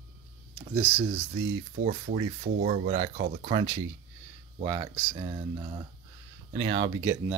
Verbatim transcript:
This is the four forty-four, what I call the crunchy wax, and uh, anyhow, I'll be getting that.